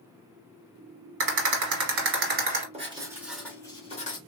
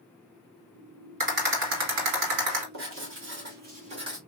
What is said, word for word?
(no speech)